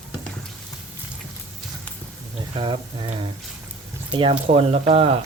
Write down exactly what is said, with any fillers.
นะครับอ่าพยายามคนแล้วก็